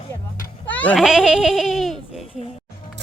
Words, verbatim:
เฮ้ย